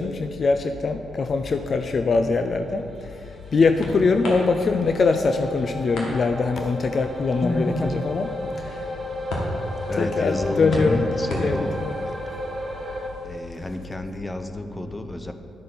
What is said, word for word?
Çünkü gerçekten kafam çok karışıyor bazı yerlerde. Bir yapı kuruyorum ama bakıyorum ne kadar saçma kurmuşum diyorum ileride hani onu tekrar kullanmam gerekince falan. Tekrar evet, dönüyorum. Şey, e, hani kendi yazdığı kodu özel